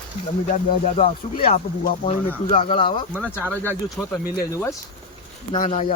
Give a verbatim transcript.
તમે ત્યાં દસ હજાર તો આપશું કે લે આપો ભૂવા પાણી એટલું આગળ આવે મને ચાર હજાર જો છો તમે લેજો બસ ના ના